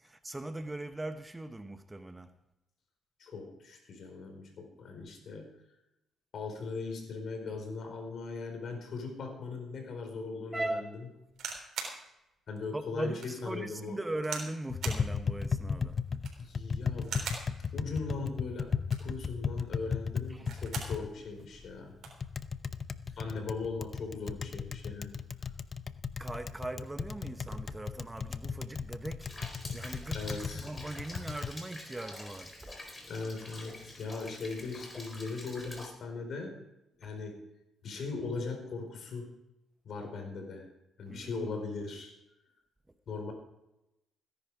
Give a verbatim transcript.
Sana da görevler düşüyordur muhtemelen. Çok düştü canım, çok. Yani işte altını değiştirme, gazını alma, yani ben çocuk bakmanın ne kadar zor olduğunu öğrendim. Hani böyle kolay bir Babanın şey sanıyordum psikolojisini de ama öğrendin muhtemelen bu esnada. ya ucundan böyle kuyusundan öğrendim. Çok zor bir şeymiş ya. Anne baba olmak çok zor bir şeymiş yani. Kay- kaygılanıyor mu insan bir taraftan, abi bu ufacık bebek yani bir Evet. ama benim yardıma ihtiyacı var. Evet, evet. Ya şeyde işte yeni doğdu hastanede, yani bir şey olacak korkusu var bende de. Yani bir şey olabilir. Normal